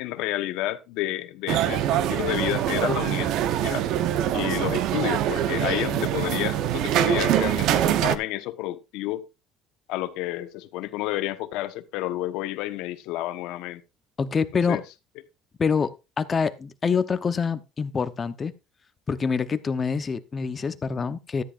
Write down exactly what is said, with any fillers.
en realidad de, de estilo de vida era la audiencia y los estudios, porque ahí es donde podría, donde podría en eso productivo a lo que se supone que uno debería enfocarse, pero luego iba y me aislaba nuevamente. Ok, pero, Entonces, eh, pero acá hay otra cosa importante, porque mira que tú me, deci- me dices, perdón, que